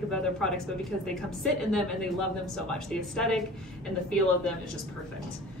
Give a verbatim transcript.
of other products, but because they come sit in them and they love them so much. The aesthetic and the feel of them is just perfect.